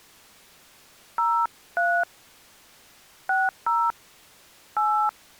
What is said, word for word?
(no speech)